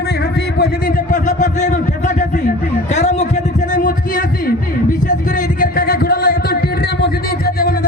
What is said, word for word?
হাসি প্রতিদিন যে পাশাপাশি এবং ঠেসাঠেসি কারো মুখে দিচ্ছে না মুচকি হাসি, বিশেষ করে এদিকের কাকা ঘোড়া লাগে তো টিড়িয়া বসে দিয়েছে যেমন